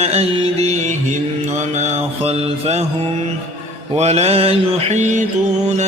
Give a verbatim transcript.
أيديهم وما خلفهم ولا يحيطون